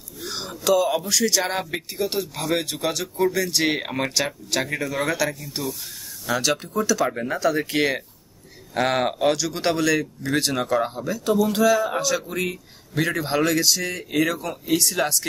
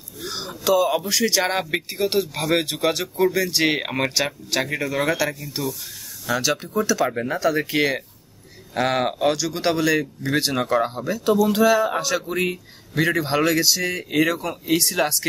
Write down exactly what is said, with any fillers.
তো অবশ্যই যারা ব্যক্তিগতভাবে যোগাযোগ করবেন যে আমার চাকরিটা দরকার, তারা কিন্তু জবটি করতে পারবেন না, তাদেরকে অযোগ্যতা বলে বিবেচনা করা হবে। তো বন্ধুরা, আশা করি ভিডিওটি ভালো লেগেছে। এরকম এই ছিল আজকে